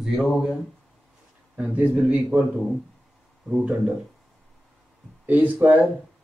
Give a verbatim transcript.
zero हो गया, and this will be equal to root under A square